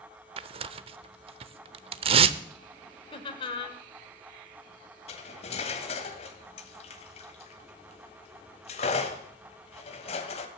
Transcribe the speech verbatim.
(no speech)